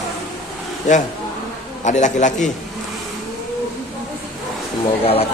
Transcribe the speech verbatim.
Ya, adik laki-laki. Semoga laki